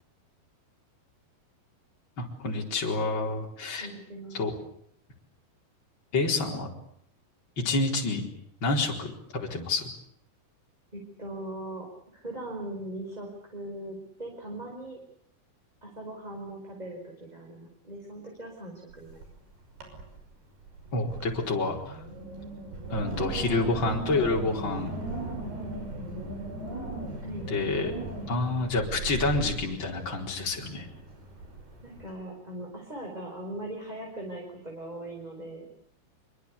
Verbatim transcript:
あ、こんにちは。と、A さんは一日に何食食べてます？えっと、普段に食で、たまに朝ごはんも食べる時があります。で、その時はさん食になります。お、ってことは、うんと、昼ご飯と夜ご飯はい。で、ああ、じゃあプチ断食みたいな感じですよね。なんか、あの、朝があんまり早くないことが多いので、